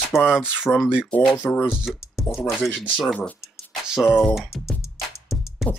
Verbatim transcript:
response from the authoriz authorization server. So, oh,